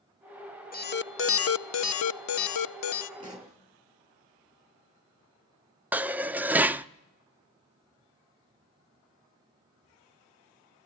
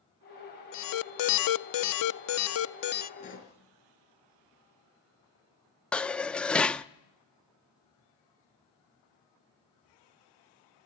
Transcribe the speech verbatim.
(no speech)